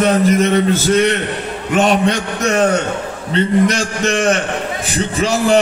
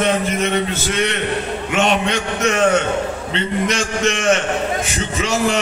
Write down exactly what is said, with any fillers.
öğrencilerimizi rahmetle, minnetle, şükranla